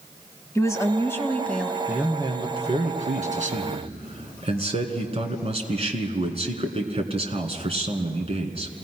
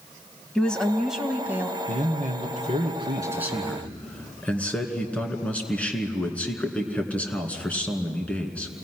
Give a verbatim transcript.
He was unusually pale. The young man looked very pleased to see her, and said he thought it must be she who had secretly kept his house for so many days.